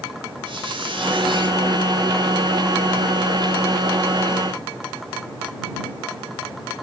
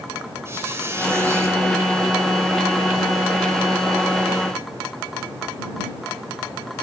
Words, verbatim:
(no speech)